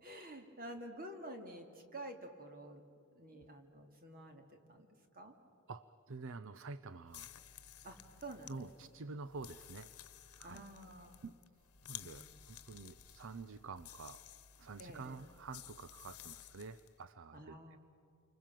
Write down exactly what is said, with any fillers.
あの、群馬に近いところに、あの、住まわれてたんですか？あ、全然あの、埼玉あ、そうなんですね。の秩父の方ですね。はい。ああ。なんで、ほんとにさんじかんか、さんじかんええええ。はんとかかかってましたね、朝出て。ああ。